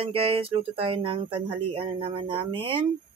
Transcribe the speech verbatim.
Guys, luto tayo ng tanghalian na naman namin.